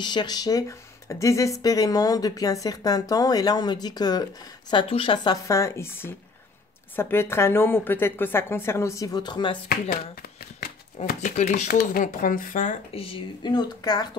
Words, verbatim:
cherchait désespérément depuis un certain temps. Et là, on me dit que ça touche à sa fin ici. Ça peut être un homme ou peut-être que ça concerne aussi votre masculin. On dit que les choses vont prendre fin. Et j'ai eu une autre carte.